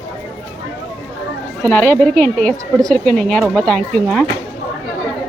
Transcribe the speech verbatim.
So நிறைய பேருக்கு என் taste பிடிச்சிருக்குன்னு நீங்கள் ரொம்ப தேங்க்யூங்க.